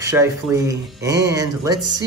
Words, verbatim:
safely, and let's see